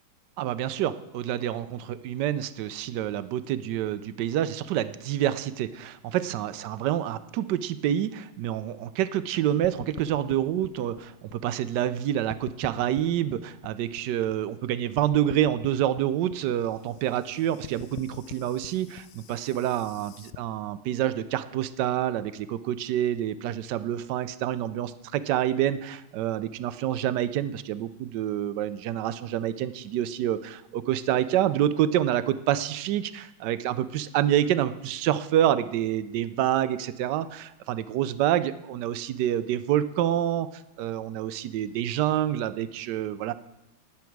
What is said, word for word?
Ah bah, bien sûr, au-delà des rencontres humaines, c'était aussi le la beauté du, heu, du paysage et surtout la diversité. En fait, c'est un c'est un vraiment un tout petit pays, mais en en quelques kilomètres, en quelques heures de route, heu, on peut passer de la ville à la côte Caraïbe avec, heu, on peut gagner vingt degrés en deux heures de route, heu, en température, parce qu'il y a beaucoup de microclimats aussi. Donc passer voilà un vis un paysage de carte postale avec les cocotiers, les plages de sable fin et cetera, une ambiance très caribéenne, heu, avec une influence jamaïcaine parce qu'il y a beaucoup de voilà, une génération jamaïcaine qui vit aussi, heu, au Costa Rica. De l'autre côté, on a la côte Pacifique avec un peu plus américaine, un peu plus surfeur avec des des vagues et cetera, enfin des grosses vagues. On a aussi des, des volcans, heu, on a aussi des des jungles avec, heu, voilà